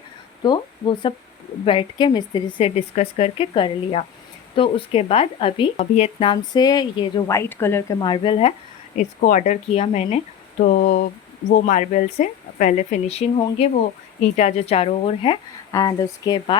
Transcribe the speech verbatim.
तो वो सब बैठ के मिस्त्री से डिस्कस करके कर लिया। तो उसके बाद अभी वियतनाम से ये जो वाइट कलर के मार्बल है इसको ऑर्डर किया मैंने। तो वो मार्बल से पहले फिनिशिंग होंगे वो ईंटा जो चारों ओर है, एंड उसके बाद